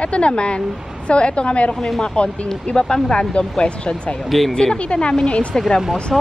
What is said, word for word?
Ito naman, so ito nga meron kami mga konting iba pang random question sa'yo. Game, game. So nakita namin yung Instagram mo, so